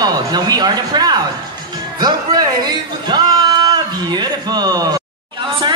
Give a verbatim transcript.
Now we are the proud, the brave, the beautiful.